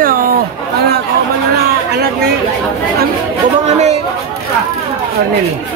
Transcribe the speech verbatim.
Oh, anak ko man na anak ni, kubang kami. Arnel.